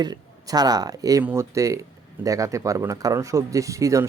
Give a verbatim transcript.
ছাড়া এই মুহূর্তে দেখাতে পারবো না, কারণ সবজির সিজন